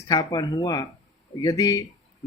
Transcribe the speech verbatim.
स्थापन हुआ। यदि